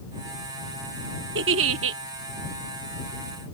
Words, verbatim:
Hehehe